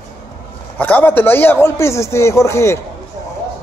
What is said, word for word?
Acábatelo ahí a golpes, este, Jorge.